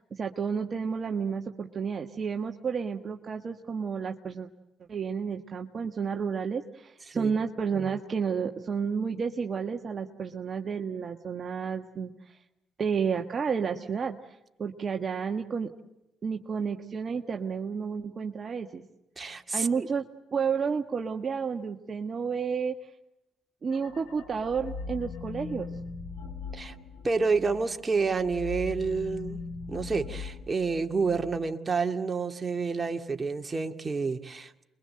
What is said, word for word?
O sea, todos no tenemos las mismas oportunidades. Si vemos, por ejemplo, casos como las personas que viven en el campo, en zonas rurales, son Sí, unas personas que no son muy desiguales a las personas de las zonas de acá, de la ciudad, porque allá ni con ni conexión a internet uno encuentra a veces. Hay sí, muchos pueblos en Colombia donde usted no ve ni un computador en los colegios. pero digamos que a nivel, no sé, eh, gubernamental no se ve la diferencia en que